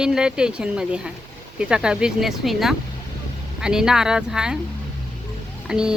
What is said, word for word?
लय टेन्शनमध्ये आहे, तिचा काय बिझनेस होईना आणि नाराज आहे आणि